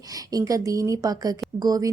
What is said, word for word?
ఇంకా దీని పక్కకి గోవింద్